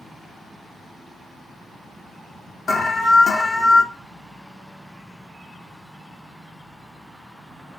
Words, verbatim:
(no speech)